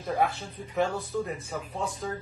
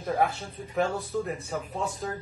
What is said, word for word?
Interactions with fellow students have fostered